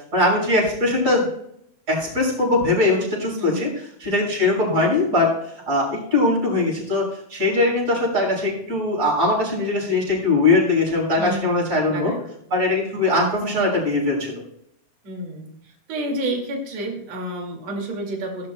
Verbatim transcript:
মানে আমি যে এক্সপ্রেশনটা এক্সপ্রেস করবো ভেবে যেটা চুজ করেছি সেটা কিন্তু সেরকম হয়নি, বাট একটু উল্টো হয়ে গেছে। তো সেইটাই কিন্তু আসলে তার কাছে একটু আমার কাছে নিজের কাছে জিনিসটা একটু উইয়ার্ড লেগেছে এবং তার কাছে আমার কাছে আই ডোন্ট নো, হ্যাঁ। বাট এটা কিন্তু খুবই আনপ্রফেশনাল একটা বিহেভিয়ার ছিল। হুম। তো এই যে এই ক্ষেত্রে আম অনেক সময় যেটা বলি